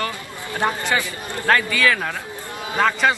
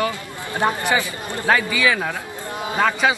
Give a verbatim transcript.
राक्षसलाई दिएन, राक्षस